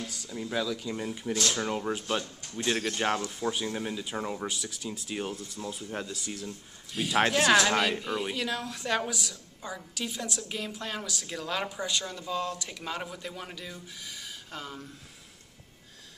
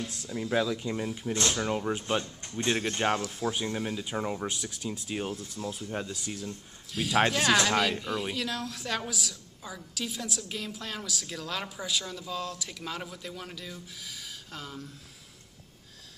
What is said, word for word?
I mean, Bradley came in committing turnovers, but we did a good job of forcing them into turnovers, sixteen steals. It's the most we've had this season. We tied yeah, the season I high mean, early. You know, that was our defensive game plan, was to get a lot of pressure on the ball, take them out of what they want to do. Um,